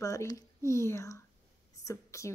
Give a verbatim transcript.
buddy. Yeah, so cute.